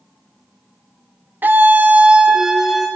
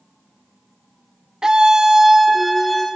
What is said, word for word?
(no speech)